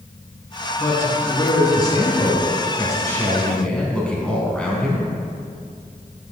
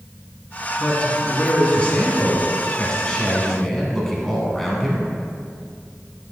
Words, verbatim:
"But where is the Sandboat?" asked the Shaggy Man, looking all around him.